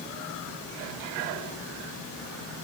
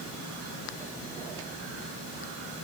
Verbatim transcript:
(no speech)